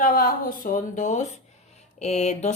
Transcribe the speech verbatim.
Trabajo son dos, eh, dos